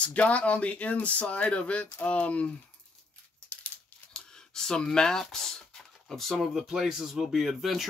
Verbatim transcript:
It's got on the inside of it um, some maps of some of the places we'll be adventuring.